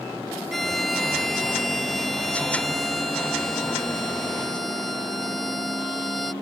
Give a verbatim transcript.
(no speech)